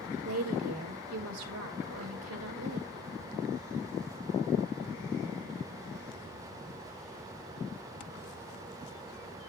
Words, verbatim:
Lady dear, you must run, or you cannot leave.